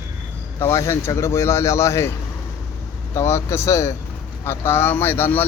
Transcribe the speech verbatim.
तेव्हा ह्यांच्याकडे बैल आलेला आहे. तेव्हा कसं आहे, आता मैदानाला